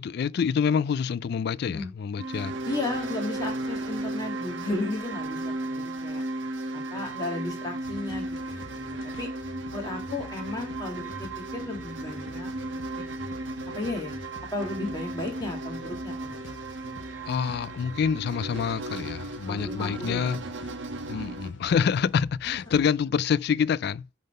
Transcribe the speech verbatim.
Itu itu itu memang khusus untuk membaca ya? Mhm. Membaca Iya, nggak bisa akses internet gitu gitu nggak bisa. Jadi kayak, apa, nggak ada distraksinya gitu. Tapi menurut aku emang kalau dipikir-pikir lebih banyak eh, apa iya ya? Apa lebih banyak baiknya atau buruknya? Eee, mungkin sama-sama kali ya, banyak Sama-sama, oh iya baiknya bener. mhm, tergantung persepsi kita kan?